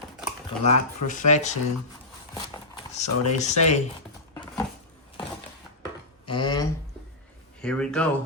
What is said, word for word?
Glock perfection. So they say. And here we go.